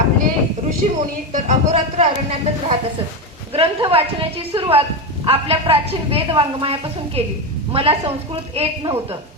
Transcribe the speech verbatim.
आपले ऋषी मुनी तर अहोरात्र अरण्यातच राहत असत। ग्रंथ वाचनाची सुरुवात आपल्या प्राचीन वेद वाङ्मयापासून केली। मला संस्कृत येत नव्हतं,